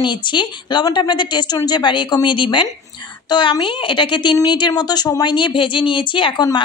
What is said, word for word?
নিচ্ছি। লবণটা আপনাদের টেস্ট অনুযায়ী বাড়িয়ে কমিয়ে দিবেন। তো আমি এটাকে তিন মিনিটের মতো সময় নিয়ে ভেজে নিয়েছি। এখন